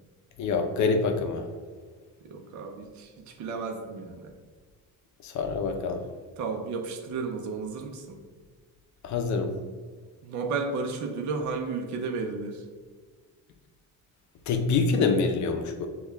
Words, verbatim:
Yok, garip akımı. Yok abi hiç, hiç bilemezdim yani. Sonra bakalım. Tamam yapıştırıyorum o zaman, hazır mısın? Hazırım. Nobel Barış Ödülü hangi ülkede verilir? Tek bir ülkede mi veriliyormuş bu?